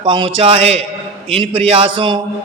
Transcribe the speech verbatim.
पहुंचा है। इन प्रयासों